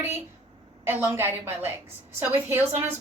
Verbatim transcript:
already elongated my legs. So with heels on as